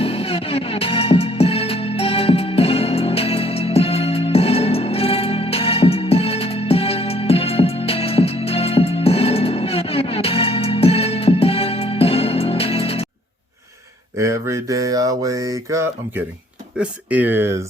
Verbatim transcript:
Every day I wake up. I'm kidding. This is